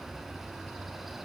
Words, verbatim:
(no speech)